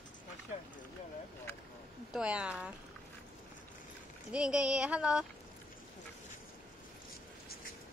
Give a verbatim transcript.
下雪越来越多。对啊。子弟，你跟爷爷 hello。